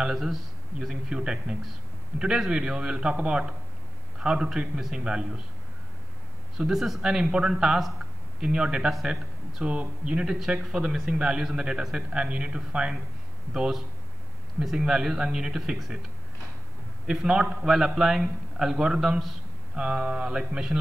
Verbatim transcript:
analysis using few techniques. In today's video, we will talk about how to treat missing values. So this is an important task in your data set. So you need to check for the missing values in the data set, and you need to find those missing values and you need to fix it. If not, while applying algorithms uh, like machine